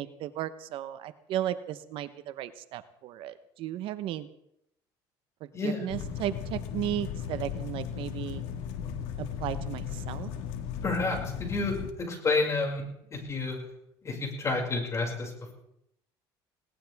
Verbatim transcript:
make the work, so I feel like this might be the right step for it. Do you have any Yeah. forgiveness type techniques that I can, like, maybe apply to myself? Perhaps. Could you explain, um, if you if you've tried to address this before?